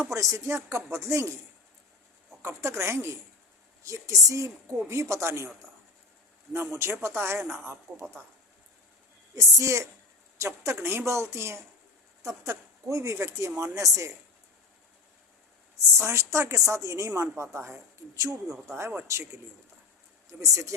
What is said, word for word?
परिस्थितियाँ कब बदलेंगी और कब तक रहेंगी ये किसी को भी पता नहीं होता, ना मुझे पता है ना आपको पता। इससे जब तक नहीं बदलती हैं तब तक कोई भी व्यक्ति मानने से सहजता के साथ ये नहीं मान पाता है कि जो भी होता है वो अच्छे के लिए होता है। जब स्थितियाँ